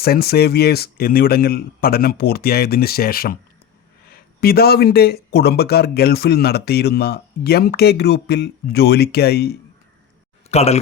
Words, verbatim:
cent Xavier's എന്നിവിടങ്ങളിൽ പഠനം പൂർത്തിയായതിനു ശേഷം പിതാവിൻ്റെ കുടുംബക്കാർ ഗൾഫിൽ നടത്തിയിരുന്ന എം കെ ഗ്രൂപ്പിൽ ജോലിക്കായി കടൽ